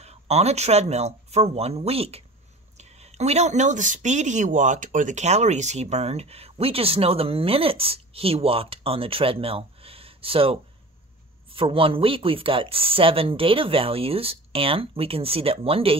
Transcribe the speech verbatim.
on a treadmill for one week. And we don't know the speed he walked or the calories he burned. We just know the minutes he walked on the treadmill. So for one week, we've got seven data values, and we can see that one day